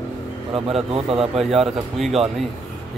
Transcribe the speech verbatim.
और अब मेरा दोस्त आता पे यार अच्छा कोई गल नहीं